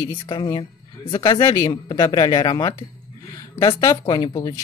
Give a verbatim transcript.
Ко мне. Заказали им, подобрали ароматы. Доставку они получили.